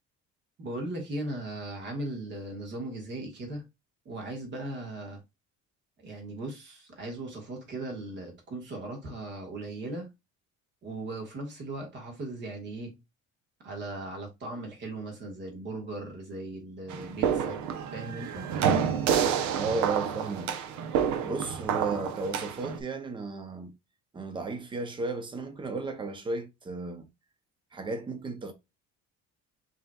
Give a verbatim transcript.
بقول لك ايه، انا عامل نظام غذائي كده وعايز بقى. يعني بص، عايز وصفات كده ال- تكون سعراتها قليلة وفي نفس الوقت حافظ يعني ايه على على الطعم الحلو، مثلا زي البرجر، زي البيتزا، فاهم انت؟ اه اه فاهمك. بص، هو كوصفات يعني انا انا ضعيف فيها شويه، بس انا ممكن اقول لك على شويه آه، حاجات ممكن